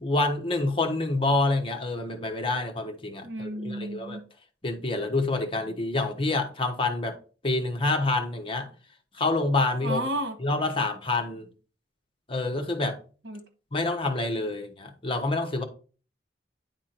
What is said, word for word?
วัน หนึ่ง คน หนึ่ง บอล อะไรอย่างเงี้ย เออ มันเป็นไปไม่ได้ในความเป็นจริงออะ ืเออ พี่ก็เลยคิดว่าแบบม เปลี่ยน ๆ แล้วดูสวัสดิการดี ๆ อย่างของพี่อะทำฟันแบบปีหนึ่ง ห้าพัน อย่างเงี้ย เข้าโรงบาลมี อ๋อ โอ รอบละ สามพัน เออ ก็คือแบบอืม ไม่ต้องทำอะไรเลย อย่างเงี้ย เราก็ไม่ต้องซื้อ ป